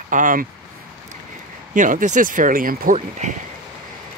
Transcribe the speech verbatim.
Um, you know, this is fairly important.